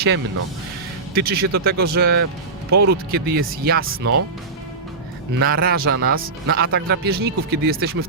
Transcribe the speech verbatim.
ciemno. Tyczy się to tego, że poród, kiedy jest jasno, naraża nas na atak drapieżników, kiedy jesteśmy w